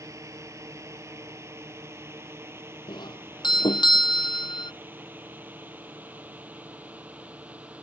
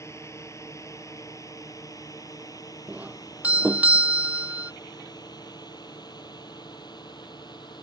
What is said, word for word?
(no speech)